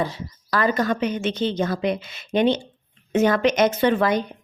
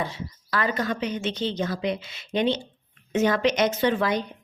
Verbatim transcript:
are कहाँ पे है, देखिए यहाँ पे, यानी यहाँ पे एक्स और वाई